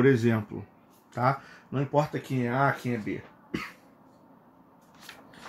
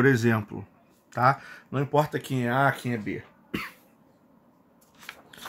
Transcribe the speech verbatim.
Por exemplo, tá? Não importa quem é A, quem é B.